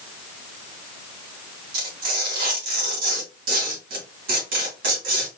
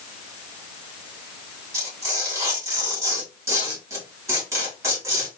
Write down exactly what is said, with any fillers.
(no speech)